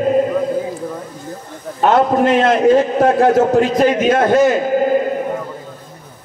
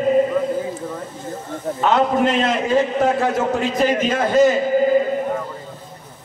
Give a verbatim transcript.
आपने यहाँ एकता का जो परिचय दिया है,